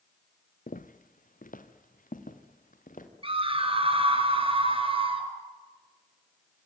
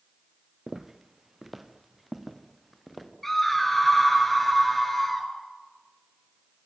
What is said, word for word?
(no speech)